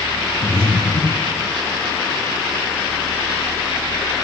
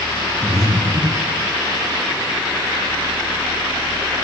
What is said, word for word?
(no speech)